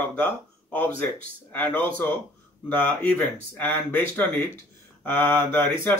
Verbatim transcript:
of the objects and also the events, and based on it uh, the research